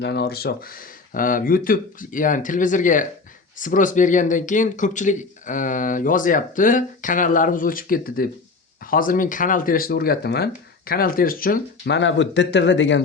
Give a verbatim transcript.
To'g'ri. YouTube, ya'ni televizorga sbros bergandan keyin ko'pchilik yozyapti, kanallarimiz o'chib ketdi deb. Hozir men kanal terishni o'rgataman. Kanal terish uchun mana bu D T V degan